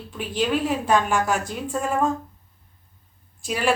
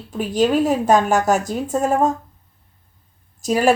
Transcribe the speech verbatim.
ఇప్పుడు ఏమీ లేని దానిలాగా జీవించగలవా? చిరల